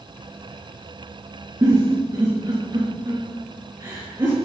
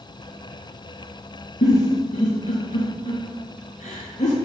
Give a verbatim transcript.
(no speech)